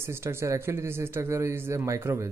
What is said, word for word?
structure, actually this structure is a microwave.